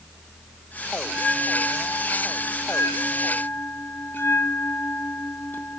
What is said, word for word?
(no speech)